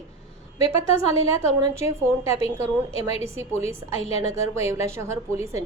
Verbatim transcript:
बेपत्ता झालेल्या तरुणांचे phone tapping करून एमआयडीसी पोलीस, अहिल्यानगर व येवला शहर पोलीस